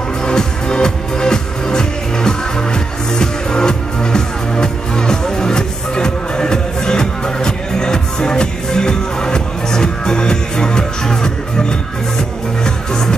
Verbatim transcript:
(no speech)